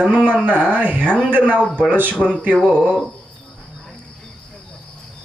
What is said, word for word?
ಜನ್ಮನ್ನ ಹೆಂಗ ನಾವು ಬಳಸ್ಕೊಂತೀವೋ